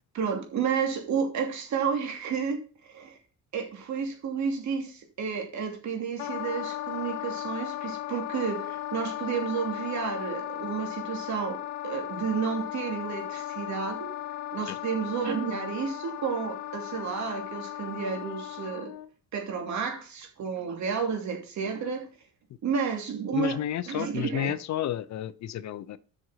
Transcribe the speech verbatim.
Pronto, mas o, a questão é que é, foi isso que o Luís disse, é a dependência das comunicações, porque nós podemos obviar uma situação de não ter eletricidade, nós podemos obviar isso com, sei lá, aqueles candeeiros uh, Petromax, com velas, etcétera. Mas, uma... mas nem é só, mas nem é só uh, Isabel,